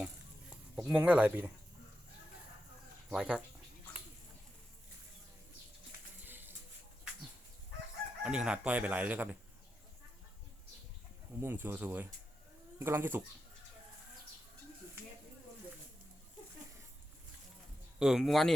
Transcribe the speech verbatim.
หกโมงได้หลายปีนี่หลายครับอันนี้ขนาดปล่อยไปหลายเลยครับนี่หกโมงเขียวสวยมันกำลังที่สุกเออเมื่อวานนี้